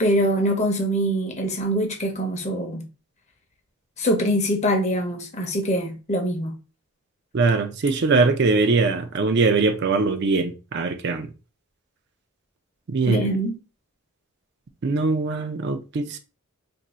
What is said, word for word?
pero no consumí el sándwich, que es como su, su principal, digamos. Así que lo mismo. Claro, sí, yo la verdad que debería, algún día debería probarlo bien, a ver qué onda. Bien, Bien. no one of these